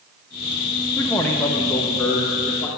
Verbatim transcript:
Good morning, Madam Goldberg.